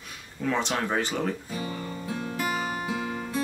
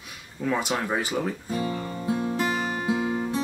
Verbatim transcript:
One more time, very slowly.